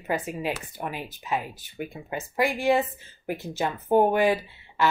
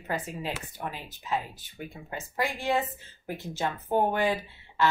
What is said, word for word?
pressing next on each page. We can press previous, we can jump forward,